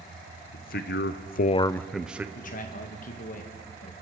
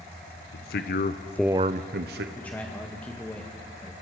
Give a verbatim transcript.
Figure, form, and fa- You're trying hard to keep awake.